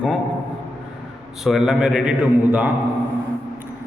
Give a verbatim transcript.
So எல்லாமே ready to move தான்.